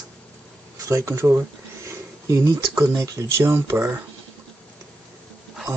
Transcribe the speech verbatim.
flight controller, you need to connect your jumper